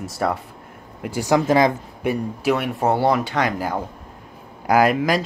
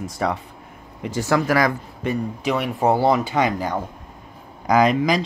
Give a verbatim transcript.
and stuff, which is something I've been doing for a long time now. I mentioned